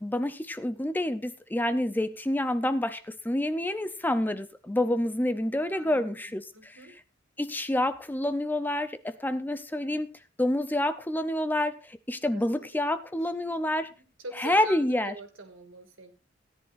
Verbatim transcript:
Bana hiç uygun değil. Biz, yani, zeytinyağından başkasını yemeyen insanlarız. Babamızın evinde öyle A! görmüşüz. Hı hı. İç yağ kullanıyorlar, efendime söyleyeyim, domuz yağı kullanıyorlar, işte, Evet. balık yağı kullanıyorlar. Çok Her sağlıklı bir yer ortam olmalı senin.